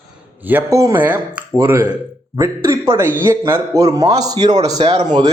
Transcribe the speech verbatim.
எப்பவுமே ஒரு வெற்றிப்பட இயக்குனர் ஒரு மாஸ் ஹீரோட சேரும் போது